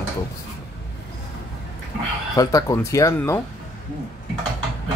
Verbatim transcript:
Falta con Cian, ¿no?